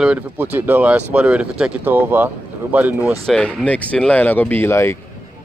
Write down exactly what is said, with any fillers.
Ready to put it down or somebody ready to take it over. Everybody knows say next in line are gonna be like